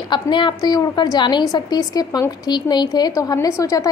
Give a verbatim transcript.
अपने आप तो ये उड़कर जा नहीं सकती, इसके पंख ठीक नहीं थे, तो हमने सोचा था